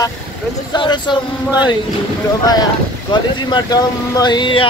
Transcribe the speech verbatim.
कलेजीमा टम्मै